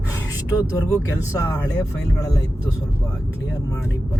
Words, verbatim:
ಇಷ್ಟೊತ್ತವರೆಗೂ ಕೆಲಸ ಹಳೆ ಫೈಲ್ಗಳೆಲ್ಲ ಇತ್ತು, ಸ್ವಲ್ಪ ಕ್ಲಿಯರ್ ಮಾಡಿ